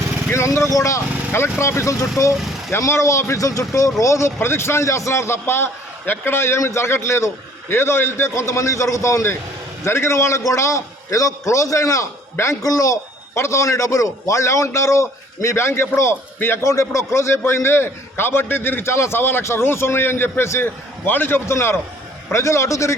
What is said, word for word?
వీళ్ళందరూ కూడా కలెక్టర్ ఆఫీసుల చుట్టూ ఎంఆర్ఓ ఆఫీసుల చుట్టూ రోజు ప్రదక్షిణాలు చేస్తున్నారు తప్ప ఎక్కడ ఏమీ జరగట్లేదు. ఏదో వెళ్తే కొంతమందికి జరుగుతూ ఉంది. జరిగిన వాళ్ళకు కూడా ఏదో క్లోజ్ అయిన బ్యాంకుల్లో పడతా ఉన్నాయి డబ్బులు. వాళ్ళు ఏమంటున్నారు, మీ బ్యాంక్ ఎప్పుడో మీ అకౌంట్ ఎప్పుడో క్లోజ్ అయిపోయింది కాబట్టి దీనికి చాలా సవా లక్ష రూల్స్ ఉన్నాయి అని చెప్పేసి వాళ్ళు చెబుతున్నారు. ప్రజలు అటు తిరిగి